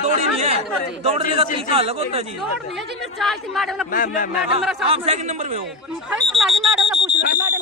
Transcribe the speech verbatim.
दौड़ी नहीं है, दौड़ने का तरीका अलग होता है जी। दौड़ नहीं है जी, मेरे चाल थी मैडम ने पूछ लिया, मैडम मेरा साथ सेकंड नंबर में हो। मैडम ने पूछ लिया मैडम